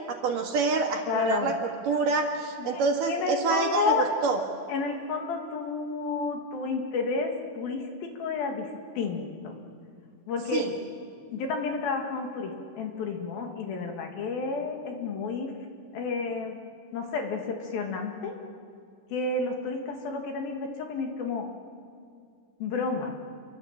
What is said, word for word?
a conocer, a explorar la Claro. cultura. Y Entonces, en el eso a ella le fondo gustó. en el fondo tu tu interés turístico era distinto, porque Sí, yo también he trabajado en turis en turismo y de verdad que es muy, eh, no sé, decepcionante que los turistas solo quieran ir de shopping, es como broma.